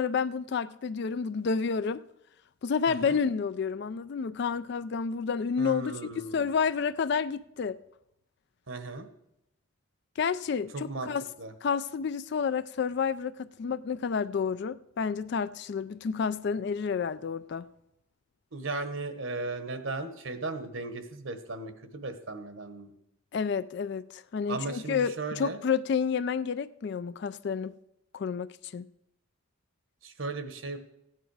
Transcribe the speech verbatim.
Ben bunu takip ediyorum, bunu dövüyorum. Bu sefer ben ünlü oluyorum, anladın mı? Kaan Kazgan buradan ünlü oldu çünkü Hmm. Survivor'a kadar gitti. Hı hı. Gerçi Çok çok kas, mantıklı. kaslı birisi olarak Survivor'a katılmak ne kadar doğru? Bence tartışılır. Bütün kasların erir herhalde orada. Yani e, neden? Şeyden mi? Dengesiz beslenme, kötü beslenmeden mi? Evet, evet. Hani Ama şimdi çünkü çok şöyle, protein yemen gerekmiyor mu kaslarını korumak için? şöyle bir şey